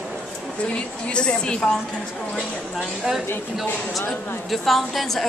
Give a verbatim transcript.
So you, you see the fountains going at night? Uh, no, uh, the fountains. Uh,